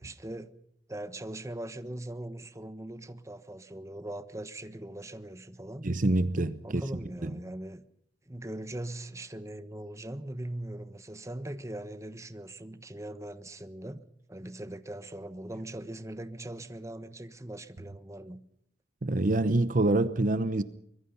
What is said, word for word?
İşte der, çalışmaya başladığın zaman onun sorumluluğu çok daha fazla oluyor. O rahatlığa hiçbir şekilde ulaşamıyorsun falan. Kesinlikle, Bakalım ya kesinlikle. yani göreceğiz işte neyin ne olacağını da bilmiyorum. Mesela sen peki yani ne düşünüyorsun kimya mühendisliğinde? Hani bitirdikten sonra burada mı çal- İzmir'de mi çalışmaya devam edeceksin? Başka planın var mı? Ee, Yani ilk olarak planım